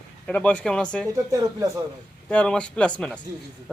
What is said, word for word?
এটা বয়স কেমন আছে? এটা তেরো প্লাস হবে ভাই। তেরো মাস প্লাস মাইনাস। জি জি।